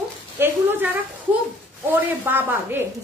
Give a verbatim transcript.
এগুলো যারা খুব ওরে বাবা রে